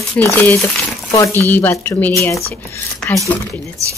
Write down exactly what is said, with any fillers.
নিচে যেহেতু পটি bathroom area আছে, হারপিক পেন আছে।